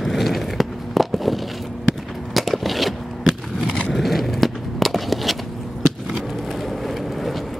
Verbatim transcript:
(no speech)